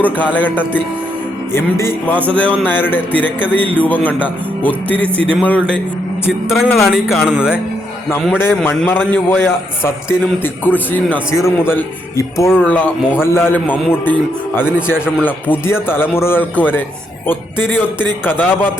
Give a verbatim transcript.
കാലഘട്ടത്തിൽ M T Vasudevan നായരുടെ തിരക്കഥയിൽ രൂപം കണ്ട ഒത്തിരി സിനിമകളുടെ ചിത്രങ്ങളാണ് ഈ കാണുന്നത്. നമ്മുടെ മൺമറഞ്ഞുപോയ സത്യനും തിക്കുറിശ്ശിയും നസീറും മുതൽ ഇപ്പോഴുള്ള മോഹൻലാലും മമ്മൂട്ടിയും അതിനുശേഷമുള്ള പുതിയ തലമുറകൾക്ക് വരെ ഒത്തിരി ഒത്തിരി കഥാപാത്ര